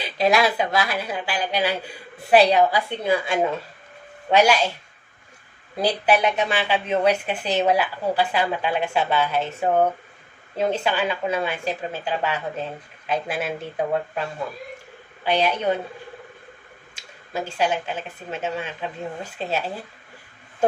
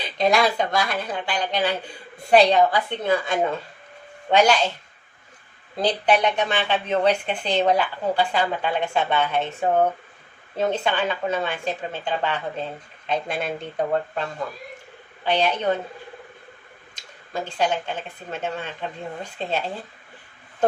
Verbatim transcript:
Kailangan sabahan na lang talaga ng sayaw kasi nga ano, wala eh. Need talaga mga ka-viewers kasi wala akong kasama talaga sa bahay. So, yung isang anak ko naman, siyempre may trabaho din. Kahit na nandito, work from home. Kaya yun, mag-isa lang talaga si madam mga ka-viewers. Kaya ayan.